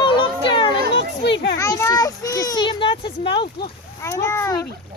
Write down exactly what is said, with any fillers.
Oh, look, Darren, look, sweetheart. You see, you see him? That's his mouth. Look, look, sweetie.